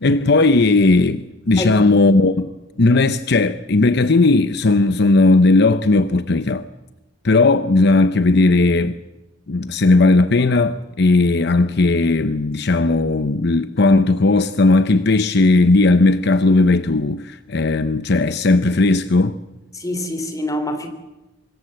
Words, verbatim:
E poi, diciamo, non è, cioè, i mercatini son- sono delle ottime opportunità, però bisogna anche vedere mh, se ne vale la pena e anche, diciamo, il- quanto costano, anche il pesce lì al mercato dove vai tu, ehm, cioè è sempre fresco? Sì, sì, sì, no, ma fi-